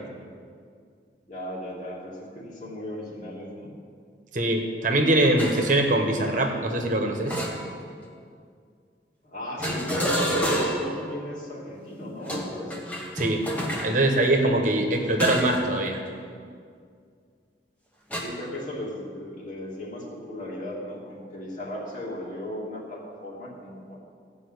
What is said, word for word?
Ya, ya, ya. Entonces que sí son muy originales, ¿no? Sí, también tiene sesiones con Bizarrap, no sé si lo conoces. Ah, sí, también es argentino, ¿no? Sí, entonces ahí es como que explotaron más todavía. Sí, creo que eso les, les dio más popularidad, ¿no? Como que Bizarrap se volvió una plataforma como